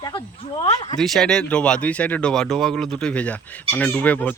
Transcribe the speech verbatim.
দেখো জল দুই সাইডে ডোবা দুই সাইডে ডোবা ডোবাগুলো দুটোই ভেজা মানে ডুবে